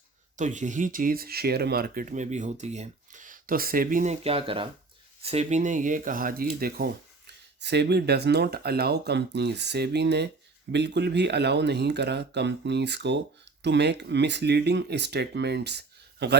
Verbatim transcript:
तो यही चीज़ share market में भी होती है। तो सेबी ने क्या करा, सेबी ने ये कहा जी देखो, SEBI does not allow companies, SEBI ने बिल्कुल भी अलाउ नहीं करा कंपनीज को टू मेक मिसलीडिंग स्टेटमेंट्स,